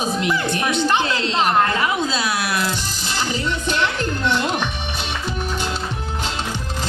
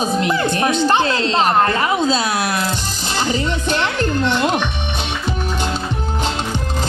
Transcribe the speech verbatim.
Mi gente, aplaudan. Arriba ese ánimo.